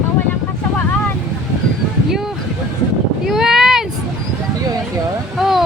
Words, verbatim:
Oh, walang kasawaan. You, you hands. You hands, yeah? Oh.